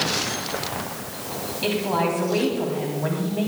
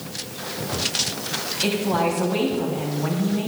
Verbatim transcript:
It flies away from him when he makes